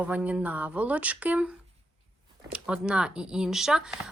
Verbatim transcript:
наволочки. Одна і інша.